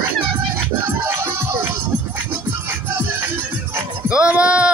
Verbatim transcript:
¿Cómo?